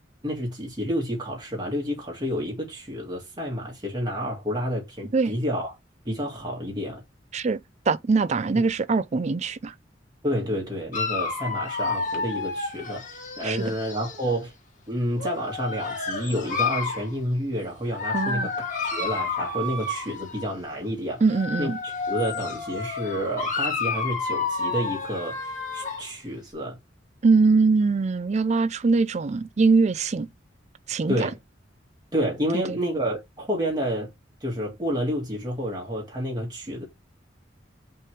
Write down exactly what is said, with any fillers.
那是几级？六级考试吧。六级考试有一个曲子赛马，其实拿二胡拉的挺对，比较比较好一点。是当那当然那个是二胡名曲嘛。对对对，那个赛马是二胡的一个曲子，是的。呃，然后嗯，再往上两级有一个二泉映月，然后要拉出那个哦，感觉来，还会那个曲子比较难一点，嗯嗯那个嗯，曲子的等级是八级还是九级的一个曲曲子，嗯，要拉出那种音乐性、情感。对。对，因为对对，那个后边的，就是过了六级之后，然后他那个曲子